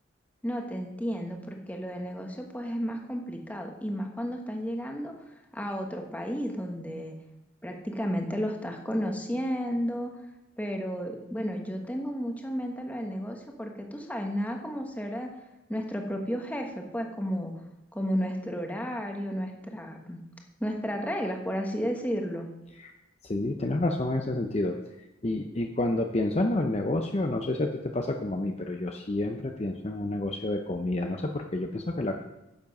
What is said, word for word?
No te entiendo, porque lo de negocio pues es más complicado y más cuando estás llegando a otro país donde prácticamente lo estás conociendo. Pero bueno, yo tengo mucho en mente lo del negocio porque tú sabes, nada como ser eh, nuestro propio jefe, pues como, como nuestro horario, nuestra, nuestras reglas, por así decirlo. Sí, tienes razón en ese sentido. Y, y cuando pienso en el negocio, no sé si a ti te pasa como a mí, pero yo siempre pienso en un negocio de comida. No sé por qué, yo pienso que la